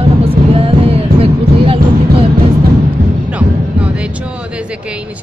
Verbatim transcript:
¿La posibilidad de recurrir a algún tipo de préstamo? No, no, de hecho, desde que inició